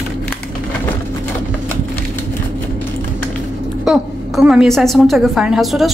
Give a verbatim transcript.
Oh, guck mal, mir ist eins runtergefallen. Hast du das